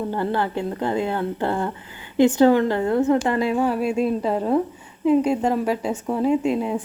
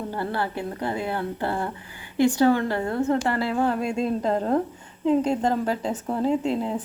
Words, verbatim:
ఉన్నాను, నాకెందుకు అది అంత ఇష్టం ఉండదు. సో తనేమో అవి తింటారు, ఇంక ఇద్దరం పెట్టేసుకొని తినేసి